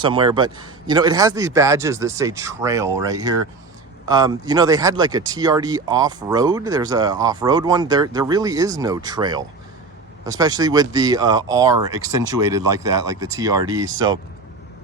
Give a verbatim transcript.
somewhere, but you know, it has these badges that say trail right here. Um, you know, they had like a T R D off-road. There's a off-road one. There, there really is no trail, especially with the uh, R accentuated like that, like the T R D. So